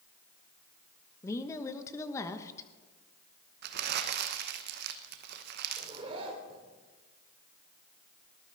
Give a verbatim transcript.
Lean a little to the left.